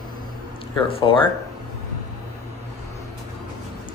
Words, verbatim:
You're a four?